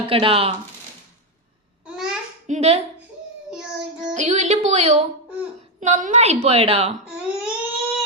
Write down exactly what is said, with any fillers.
അക്കട എന്ത് അയ്യോ എല്ലാം പോയോ? നന്നായി പോയടാ.